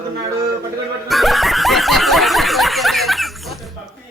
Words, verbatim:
పట్టుకోండి పట్టుకోండి